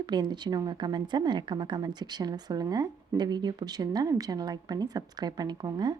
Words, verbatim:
எப்படி இருந்துச்சுன்னு உங்கள் கமெண்ட்ஸை மறக்காமல் கமெண்ட் செக்ஷனில் சொல்லுங்கள். இந்த வீடியோ பிடிச்சிருந்தா நம்ம சேனல் லைக் பண்ணி சப்ஸ்கிரைப் பண்ணிக்கோங்க.